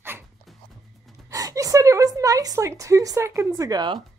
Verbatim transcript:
You said it was nice like two seconds ago.